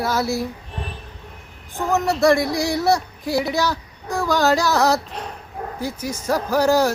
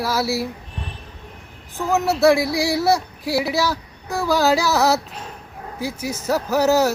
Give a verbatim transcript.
आली सोन दडलेलं खेड्यात वाड्यात तिची सफर